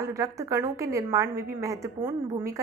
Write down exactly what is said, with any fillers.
रक्त कणों के निर्माण में भी महत्वपूर्ण भूमिका